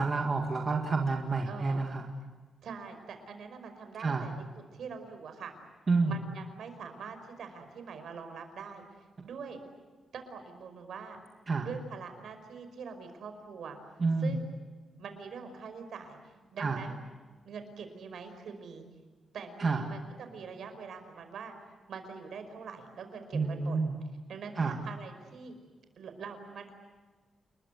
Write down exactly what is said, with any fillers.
ลาออกแล้วก็ทำงานใหม่เอเนี่ยนะอ ครับ ใช่ แต่อันนั้นน่ะมันทำได้ ครัแต่ในบ จุดที่เราอยู่อะค่ะ อืม มันยังไม่สามารถที่จะหาที่ใหม่มารองรับได้ ด้วย ต้องมองอีกมุมหนึ่งว่า ครัด้วยบ ภาระหน้าที่ที่เรามีครอบครัว อืซึ่งม มันมีเรื่องของค่าใช้จ่าย ดคังรับ นั้นเงินเก็บมีไหม คือมี แต่มคีรับ มันก็จะมีระยะเวลาของมันว่า มันจะอยู่ได้เท่าไร แล้วเงินเกอ็ืบมันหมด ม ดังนั้นถคร้าับ อะไรที่ ร เรา มัน